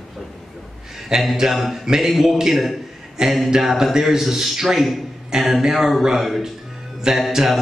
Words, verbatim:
And um, many walk in it, and uh, but there is a straight and a narrow road that um,